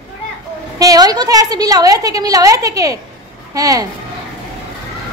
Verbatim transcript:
হ্যাঁ ওই কোথায় আছে মিলাও, এ থেকে মিলাও, এ থেকে। হ্যাঁ